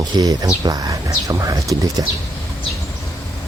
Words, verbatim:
ที่ทั้งปลานะเขามาหากินด้วยกัน